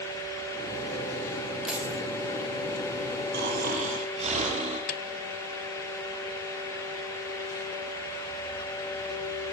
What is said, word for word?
(no speech)